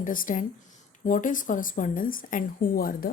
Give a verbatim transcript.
understand what is correspondence and who are the